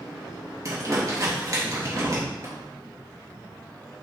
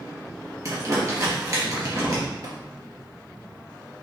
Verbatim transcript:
(no speech)